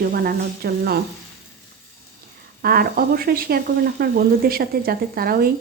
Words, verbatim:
Video বানানোর জন্য। আর অবশ্যই শেয়ার করবেন আপনার বন্ধুদের সাথে, যাতে তারাও এই